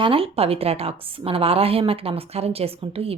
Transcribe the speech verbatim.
Channel పవిత్ర talks. మన వారాహి అమ్మకి నమస్కారం చేసుకుంటూ ఈ